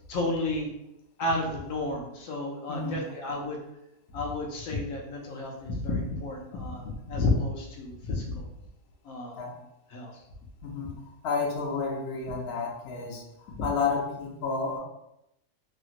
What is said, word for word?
totally out of the norm. So uh, mm-hmm. definitely, I would I would say that mental health is very important uh, as opposed to physical uh, yeah. health. Mm-hmm. I totally agree on that because a lot of people